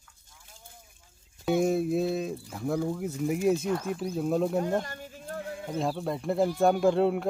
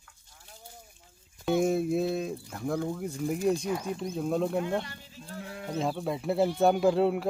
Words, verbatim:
ये ये दंगल लोगों की जिंदगी ऐसी होती है पूरी जंगलों के अंदर। अब यहाँ पे बैठने का इंतजाम कर रहे हो उनका।